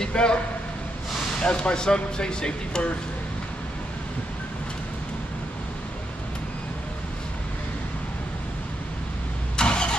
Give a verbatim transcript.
Seatbelt, as my son would say, safety first.